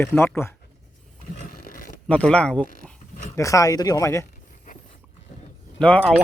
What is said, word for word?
น็อตว่ะน็อตตัวล่างพวกเดี๋ยวคลายตัวนี้ออกใหม่ดิแล้วเอา